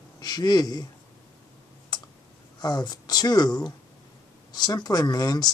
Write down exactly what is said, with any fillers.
g of two simply means